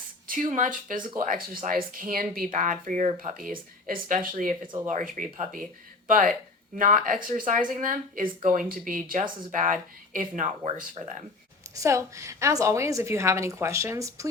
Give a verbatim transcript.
Too much physical exercise can be bad for your puppies, especially if it's a large breed puppy, but not exercising them is going to be just as bad, if not worse, for them. So, as always, if you have any questions, please